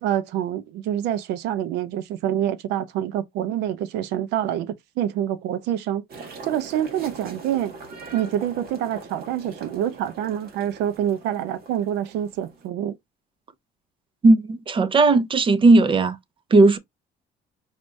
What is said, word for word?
呃，从就是在学校里面，就是说你也知道，从一个国内的一个学生到了一个变成一个国际生，这个身份的转变，你觉得一个最大的挑战是什么？有挑战吗？还是说给你带来的更多的是一些福利？嗯，挑战这是一定有的呀。比如说